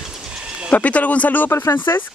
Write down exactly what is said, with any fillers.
Papito, ¿algún saludo para el francés?